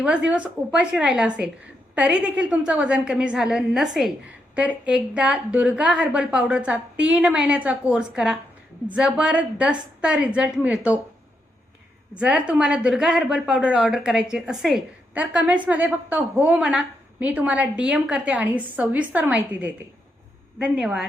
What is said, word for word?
दिवस दिवस उपाशी राहिला असेल तरी देखील तुमचं वजन कमी झालं नसेल तर एकदा दुर्गा हर्बल पावडरचा तीन महिन्याचा कोर्स करा, जबरदस्त रिझल्ट मिळतो। जर तुम्हाला दुर्गा हर्बल पावडर ऑर्डर करायची असेल तर कमेंट्समध्ये फक्त हो म्हणा, मी तुम्हाला डीएम करते आणि सविस्तर माहिती देते। धन्यवाद।